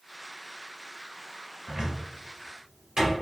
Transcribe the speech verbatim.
(no speech)